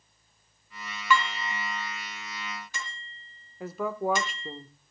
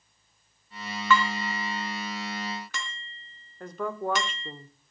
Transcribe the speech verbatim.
As Buck watched them